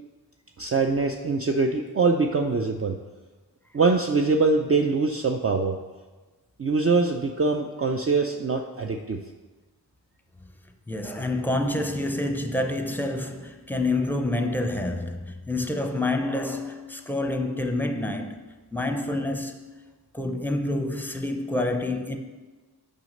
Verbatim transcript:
sadness, insecurity all become visible. Once visible, they lose some power. Users become conscious, not addictive. Yes, and conscious usage that itself can improve mental health. Instead of mindless scrolling till midnight, mindfulness could improve sleep quality.